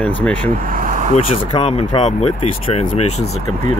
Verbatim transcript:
transmission, which is a common problem with these transmissions. The computer